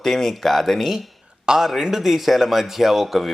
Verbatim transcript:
ఏమీ కాదని, ఆ రెండు దేశాల మధ్య ఒక